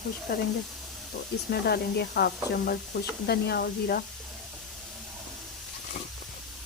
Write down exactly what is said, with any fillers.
खुश करेंगे। तो इसमें डालेंगे हाफ चम्मच खुश्क धनिया और ज़ीरा।